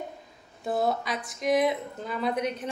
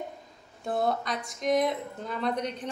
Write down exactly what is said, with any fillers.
তো আজকে আমাদের এখানে